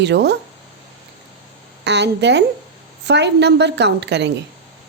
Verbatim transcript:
Zero and then five number count करेंगे।